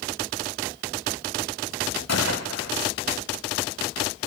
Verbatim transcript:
(no speech)